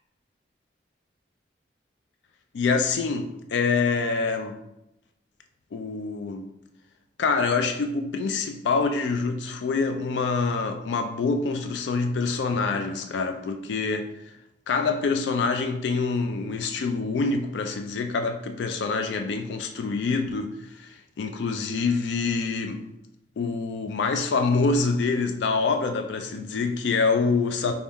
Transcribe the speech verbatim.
E assim, é, o cara, eu acho que o principal de Jujutsu foi uma, uma boa construção de personagens, cara, porque cada personagem tem um, um estilo único, para se dizer, cada personagem é bem construído, inclusive o mais famoso deles, da obra, dá para se dizer que é o